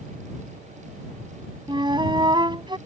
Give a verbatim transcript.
(no speech)